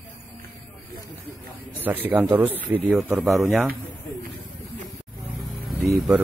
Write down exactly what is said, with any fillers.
Saksikan terus video terbarunya di Ber